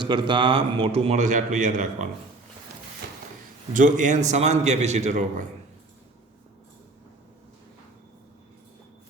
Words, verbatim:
કરતાં મોટું મળે છે આટલું યાદ રાખવાનું. જો એન સમાન કેપેસિટરો હોય